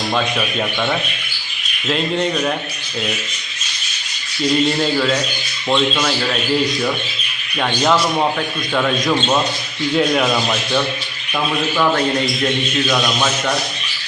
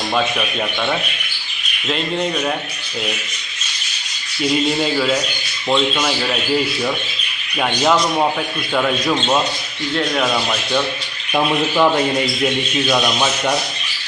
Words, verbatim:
başlıyor fiyatlara. Rengine göre, e, iriliğine göre, boyutuna göre değişiyor. Yani yavru muhabbet kuşlara jumbo yüz elli liradan başlıyor. Damızlıklar da yine yüz elli iki yüz liradan başlar.